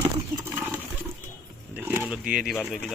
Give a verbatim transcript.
দেখি এগুলো দিয়ে দিই বাদ বাকি।